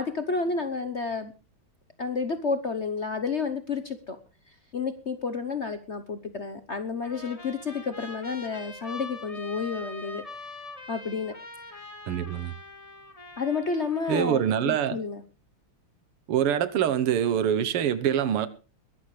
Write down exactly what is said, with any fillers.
அதுக்கப்புறம் வந்து நாங்க அந்த அந்த இது போட்டோம் இல்லைங்களா? அதிலயே வந்து பிரிச்சுக்கிட்டோம். இன்னைக்கு நீ போடுறன்னா, நாளைக்கு நான் போட்டுக்கிறேன். அந்த மாதிரி சொல்லி பிரிச்சதுக்கு அப்புறமா தான் அந்த சண்டைக்கு கொஞ்சம் ஓய்வு வந்தது. அப்படின்னு. கண்டிப்பாங்க. அது மட்டும் இல்லாம இது ஒரு நல்ல ம் சொல்லுங்க. ஒரு இடத்துல வந்து ஒரு விஷயம் எப்படியெல்லாம் ம